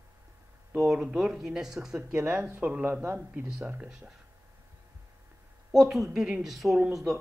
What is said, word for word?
Doğrudur. Yine sık sık gelen sorulardan birisi arkadaşlar. otuz birinci sorumuzda